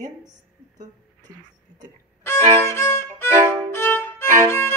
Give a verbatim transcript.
Un, dos, tres, cuatro.